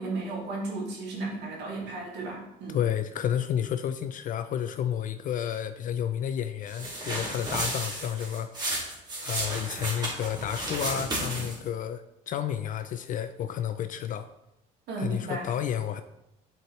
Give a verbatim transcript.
也没有关注其实是哪个哪个导演拍的，对吧？嗯。对，可能说你说周星驰啊，或者说某一个比较有名的演员，比如他的搭档，像什么，呃，以前那个达叔啊，像那个张敏啊，这些我可能会知道。那嗯，你说导明白。演，我还